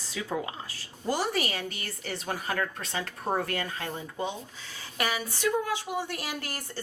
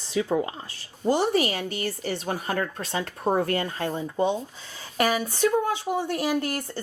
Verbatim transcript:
Superwash. Wool of the Andes is one hundred percent Peruvian highland wool, and Superwash Wool of the Andes is